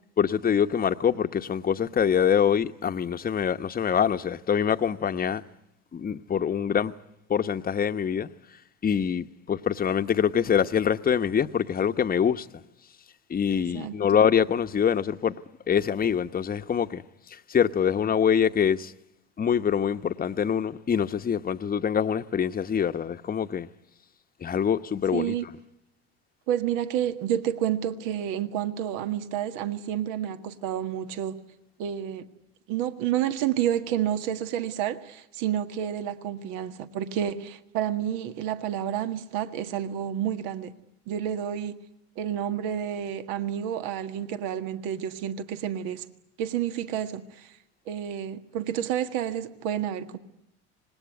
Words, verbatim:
Por eso te digo que marcó, porque son cosas que a día de hoy a mí no se me, no se me van. O sea, esto a mí me acompaña mm, por un gran porcentaje de mi vida y pues personalmente creo que será así el resto de mis días porque es algo que me gusta y no lo Exacto. habría conocido de no ser por ese amigo. Entonces es como que, cierto, deja una huella que es muy, pero muy importante en uno y no sé si de pronto tú tengas una experiencia así, ¿verdad? Es como que es algo súper bonito. Sí, pues mira que yo te cuento que en cuanto a amistades, a mí siempre me ha costado mucho, eh, no, no en el sentido de que no sé socializar, sino que de la confianza, porque para mí la palabra amistad es algo muy grande. Yo le doy el nombre de amigo a alguien que realmente yo siento que se merece. ¿Qué significa eso? Eh, porque tú sabes que a veces pueden haber